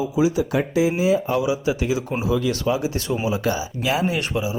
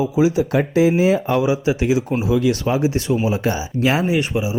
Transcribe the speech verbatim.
ಕುಳಿತ ಕಟ್ಟೆಯನ್ನೇ ಅವರತ್ತ ತೆಗೆದುಕೊಂಡು ಹೋಗಿ ಸ್ವಾಗತಿಸುವ ಮೂಲಕ ಜ್ಞಾನೇಶ್ವರರು